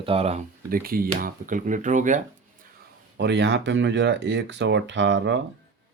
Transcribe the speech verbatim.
बता रहा हूँ। देखिए यहाँ पे कैलकुलेटर हो गया और यहाँ पे हमने जोड़ा एक सौ अठारह